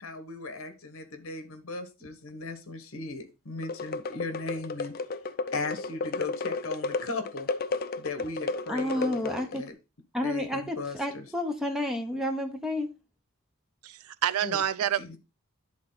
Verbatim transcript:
how we were acting at the Dave and Buster's, and that's when she mentioned your name and asked you to go check on the couple that we had prayed oh, I could, I don't mean, I could, I, what was her name? You remember her name? I don't know. I gotta,